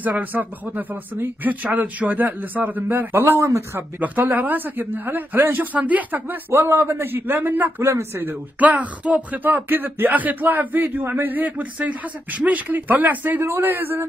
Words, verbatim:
اللي صارت باخوتنا الفلسطينيين، وشفتش عدد الشهداء اللي صارت امبارح، والله وين متخبي؟ لك طلع راسك يا ابن الحلال، خلينا نشوف صنديحتك بس، والله ما بدنا شيء لا منك ولا من السيدة الأولى. طلع خطوب خطاب كذب، يا أخي طلع بفيديو عمل هيك مثل السيد حسن، مش مشكلة، طلع السيدة الأولى يا زلمة.